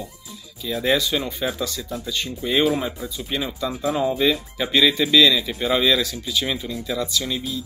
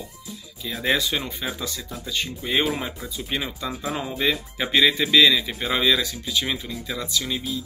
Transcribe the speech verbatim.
che adesso è in offerta a settantacinque euro, ma il prezzo pieno è ottantanove. Capirete bene che per avere semplicemente un'interazione video